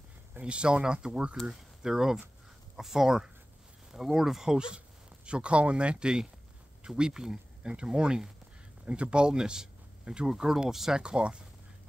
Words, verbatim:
and he saw not the worker thereof afar. And the Lord of hosts shall call in that day to weeping and to mourning and to baldness and to a girdle of sackcloth